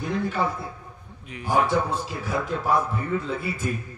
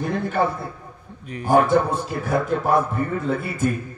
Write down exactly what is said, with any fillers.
निकालते। और जब उसके घर के पास भीड़ लगी थी